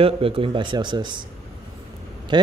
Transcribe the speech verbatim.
We're going by Celsius.